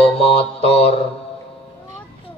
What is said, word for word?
motor